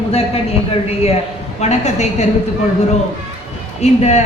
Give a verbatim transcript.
முதற்கண் எங்களுடைய வணக்கத்தை தெரிவித்துக் கொள்கிறோம். இந்த